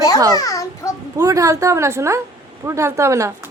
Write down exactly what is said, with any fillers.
খাও, পুরো ঢালতে হবে না সোনা, পুরো ঢালতে হবে না।